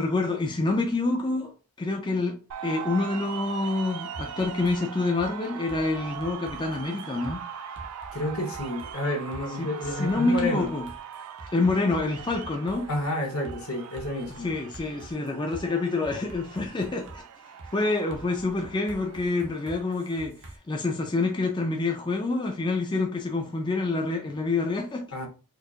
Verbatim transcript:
recuerdo, y si no me equivoco, creo que el, eh, uno de los actores que me dices tú de Marvel era el nuevo Capitán América, ¿no? Creo que sí. A ver, no, no si, si no me moreno. equivoco. El moreno, el Falcon, ¿no? Ajá, exacto, sí, ese mismo. Sí, sí, sí, recuerdo ese capítulo. fue fue súper heavy porque en realidad como que las sensaciones que le transmitía el juego al final hicieron que se confundieran en la, re, en la vida real. Ah,